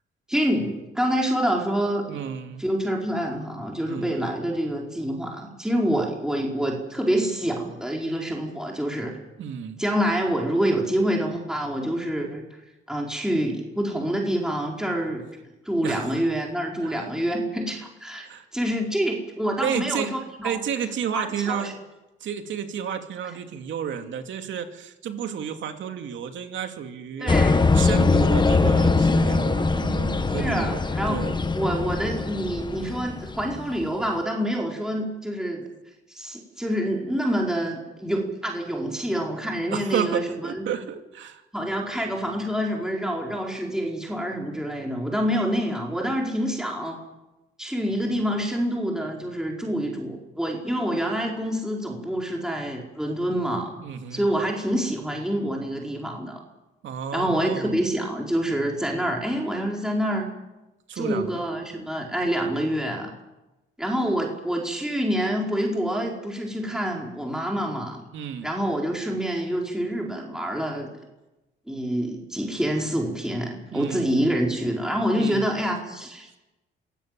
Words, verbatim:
其实你刚才说到说 嗯 future plan 哈，就是未嗯来的这个计划。其实我我我特别想的一个生活就是，嗯将来我如果有机会的话，我就是嗯、呃去不同的地方，这儿住两个月，那儿住两个月，这样就是这我倒哎，没有说这哎，种这个计划听上，环球式。这个这个计划听上去挺诱人的。这是这不属于环球旅游，这应该属于对，深度的这个体验。我是，然后对，我我的你你说环球旅游吧，我倒没有说就是就是那么的勇大的勇气啊。我看人家那个什么，好像开个房车什么绕绕世界一圈儿什么之类的，我倒没有那样。我倒是挺想去一个地方深度的，就是住一住。我因为我原来公司总部是在伦敦嘛，嗯哼，所以我还挺喜欢英国那个地方的。然后我也特别哦，想，就是在那儿，哎，我要是在那儿住住两个月，个什么，哎，两个月。然后我我去年回国不是去看我妈妈嘛，嗯然后我就顺便又去日本玩了一几天，四五天，我自己嗯一个人去的。然后我就觉得，嗯哎呀，